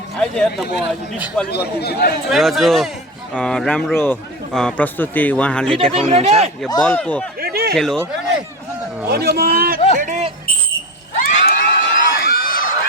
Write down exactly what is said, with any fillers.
र जो राम्रो प्रस्तुति उहाँहरूले देखाउनुहुन्छ यो बलको खेल हो।